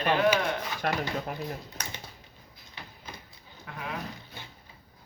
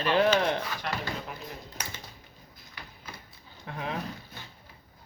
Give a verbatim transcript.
เออชาหนึ่งเดี๋ยวครั้งที่หนึ่งอ่าฮะ